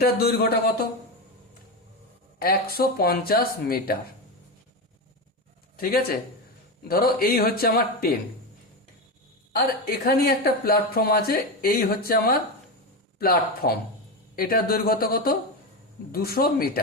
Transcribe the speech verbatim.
এটার দৈর্ঘ্যটা কত? একশো পঞ্চাশ মিটার। ঠিক আছে, ধরো এই হচ্ছে আমার টেন, আর এখানে একটা প্ল্যাটফর্ম আছে, এই হচ্ছে আমার প্ল্যাটফর্ম, এটার দৈর্ঘ্য কত? দুশো মিটার।